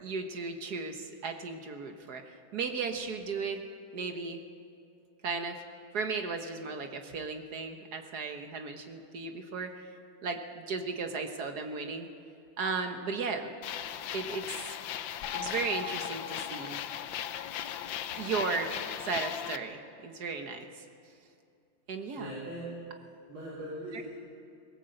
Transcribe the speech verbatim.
you to choose a team to root for. Maybe I should do it, maybe, kind of. For me, it was just more like a feeling thing, as I had mentioned to you before, like just because I saw them winning. Um, but yeah, it, it's it's very interesting to see your side of story. It's very nice, and yeah.